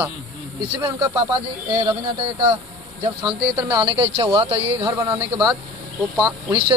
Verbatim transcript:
इसमें उनका पापा जी रविन्द्रनाथ का जब शांति क्षेत्र में आने का इच्छा हुआ तो ये घर बनाने के बाद वो उन्नीस